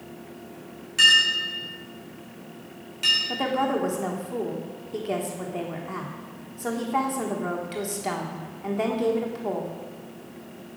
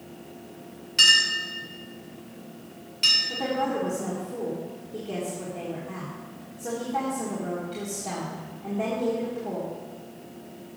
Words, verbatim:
But their brother was no fool. He guessed what they were at. So he fastened the rope to a stone and then gave it a pull.